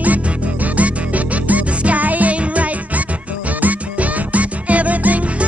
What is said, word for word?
(no speech)